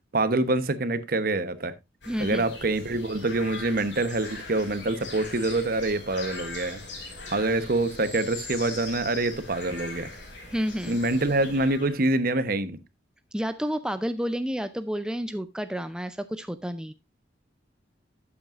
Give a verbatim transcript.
पागलपन से कनेक्ट कर दिया जाता है। अगर हम्म। आप कहीं पे भी बोलते हो कि मुझे मेंटल हेल्थ की मेंटल सपोर्ट की ज़रूरत है, अरे ये पागल हो गया है। अगर इसको साइकेट्रिस्ट के पास जाना है, अरे ये तो पागल हो गया हम्म। हम्म। है। मेंटल हेल्थ नाम की कोई चीज़ इंडिया में है ही नहीं। या तो वो पागल बोलेंगे या तो बोल रहे हैं झूठ का ड्रामा, ऐसा कुछ होता नहीं।